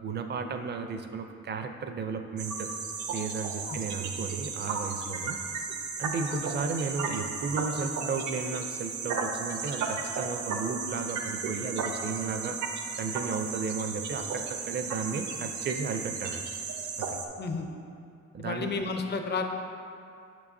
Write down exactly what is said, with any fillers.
గుణపాఠంలాగా తీసుకొని ఒక character development phase అని చెప్పి నేను అనుకోని ఆ వయసులోనే అంటే ఇంకొకసారి నేను ఎప్పుడు సెల్ఫ్ డౌట్ లేని నాకు సెల్ఫ్ డౌట్ వచ్చిందంటే అది ఖచ్చితంగా ఒక లూప్‌లాగా పడిపోయి అదొక చైన్‌లాగా కంటిన్యూ అవుతదేమో అని చెప్పి అక్కడికక్కడే దాన్ని కట్ చేసి అరికట్టానండి. అది. హుహు. మళ్ళీ దాన్ని మీ మనసులోకి రా